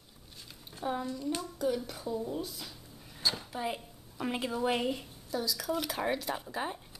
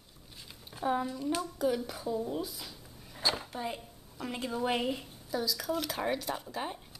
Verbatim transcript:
Um, no good pulls, but I'm gonna give away those code cards that we got.